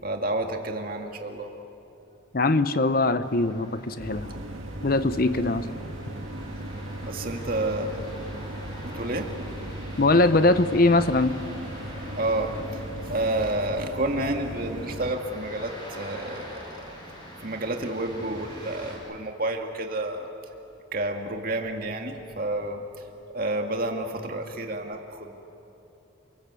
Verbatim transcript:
فدعواتك كده معانا ان شاء الله. يا عم ان شاء الله على خير، ربك يسهلها. بدأتوا في ايه كده مثلا؟ بس انت بتقول ايه؟ بقول لك بدأتوا في ايه مثلا؟ اه, آه كنا يعني بنشتغل في مجالات آه في مجالات الويب وال- والموبايل وكده كبروجرامنج يعني. ف آه، بدأنا الفترة الأخيرة ناخد